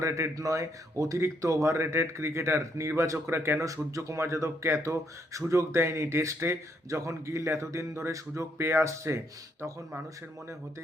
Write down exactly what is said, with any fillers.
Rated নয়, অতিরিক্ত over rated cricketer. নির্বাচকরা কেন সূর্যকুমার যাদবকে এত সুযোগ দেয়নি টেস্টে? যখন গিল এতদিন ধরে সুযোগ পেয়ে আসছে তখন মানুষের মনে হতে